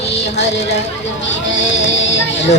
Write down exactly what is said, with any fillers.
हर रंग में है।